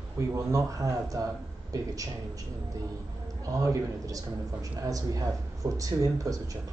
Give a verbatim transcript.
we will not have that bigger change in the argument of the discriminant function as we have for two inputs which are